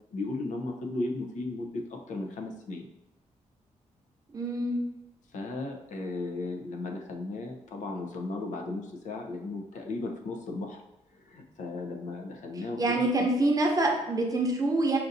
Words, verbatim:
بيقولوا إن هم فضلوا يبنوا فيه لمدة أكتر من خمس سنين. إمم. ف آآ لمّا دخلناه طبعًا وصلنا له بعد نُص ساعة لإنه تقريبًا في نُص البحر، فلمّا دخلناه يعني وكده كان في نفق بتمشوه